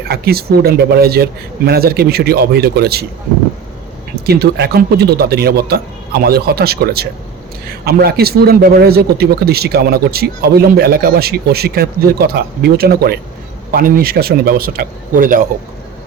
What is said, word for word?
Akij food and বেভারেজের ম্যানেজারকে বিষয়টি অবহিত করেছি, কিন্তু এখন পর্যন্ত তাদের নীরবতা আমাদের হতাশ করেছে। আমরা আকিজ ফুড অ্যান্ড বেভারেজের কর্তৃপক্ষের দৃষ্টি কামনা করছি, অবিলম্বে এলাকাবাসী ও শিক্ষার্থীদের কথা বিবেচনা করে পানি নিষ্কাশনের ব্যবস্থাটা করে দেওয়া হোক।